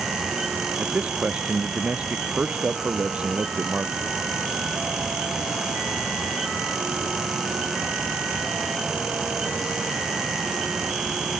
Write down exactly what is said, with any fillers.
At this question, the domestic pursed up her lips and looked at Margaret.